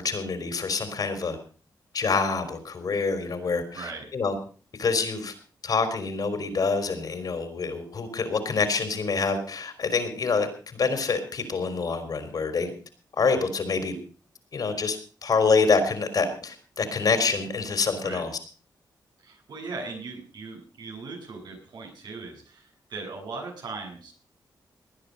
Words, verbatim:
opportunity for some kind of a job or career, you know, where, Right. you know, because you've talked and you know what he does and, you know, wh- who could, what connections he may have. I think, you know, it can benefit people in the long run where they are able to maybe, you know, just parlay that conne- that that connection into something Right. else. Well, yeah, and you you you allude to a good point too, is that a lot of times